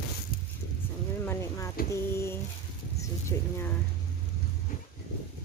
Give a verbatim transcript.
sambil menikmati sujudnya.